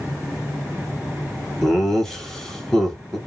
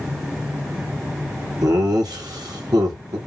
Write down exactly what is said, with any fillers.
(no speech)